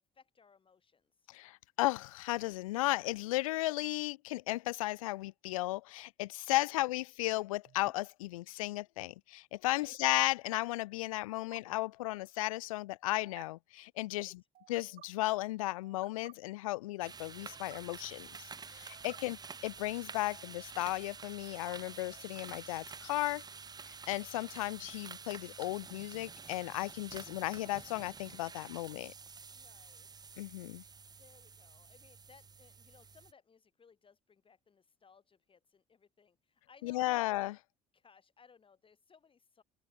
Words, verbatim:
affect our emotions? Ugh, how does it not? It literally can emphasize how we feel. It says how we feel without us even saying a thing. If I'm Right. sad and I wanna be in that moment, I will put on the saddest song that I know and just just dwell in that moment and help me, like, release my emotions. It can it brings back the nostalgia for me. I remember sitting in my dad's car, and sometimes he would play the old music, and I can just when I hear that song, I think about that moment. Nice. Mhm. There we go. I mean, that uh, you know, some of that music really does bring back the nostalgia hits and everything. I know, like, Yeah. gosh, I don't know. There's so many songs.